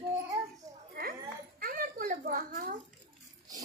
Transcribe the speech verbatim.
আমার কোলে বহাও।